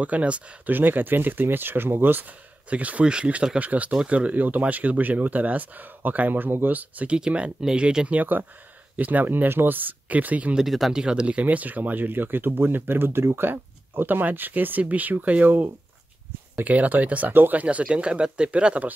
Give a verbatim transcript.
nes tu žinai, kad vien tik tai miestiškas žmogus sakys, fui šlykšta ar kažkas tokio ir automatiškai jis bus žemiau tavęs, o kaimo žmogus, sakykime, neįžeidžiant nieko, jis ne, nežinos, kaip, sakykime, daryti tam tikrą dalyką miestišką atžvilgiu, kai tu būni per viduriuką, automatiškai esi biščiuką jau. Tokia yra toji tiesa. Daug kas nesutinka, bet taip yra, ta prasme.